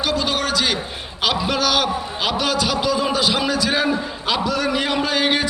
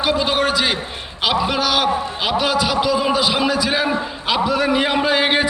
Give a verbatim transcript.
ঐক্যবদ্ধ করেছি। আপনারা আপনারা ছাত্র জনতার সামনে ছিলেন, আপনাদের নিয়ে আমরা এগিয়ে